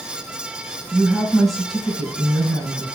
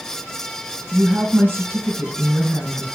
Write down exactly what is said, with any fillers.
You have my certificate in your hand.